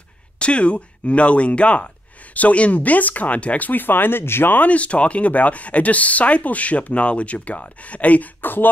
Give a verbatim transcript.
to knowing God. So in this context, we find that John is talking about a discipleship knowledge of God, a close